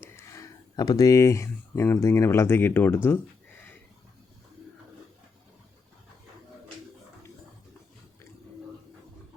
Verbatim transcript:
അപ്പോൾ ഇത് ഞങ്ങളിത് ഇങ്ങനെ വെള്ളത്തേക്ക് ഇട്ട് കൊടുത്തു.